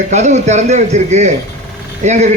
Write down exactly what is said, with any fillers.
கதவு திறந்தே வச்சிருக்கு. எங்க